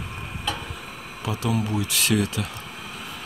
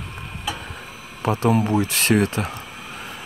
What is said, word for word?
потом будет все это